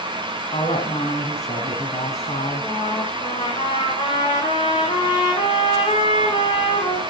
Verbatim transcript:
I'll let Mommy shove it to the side.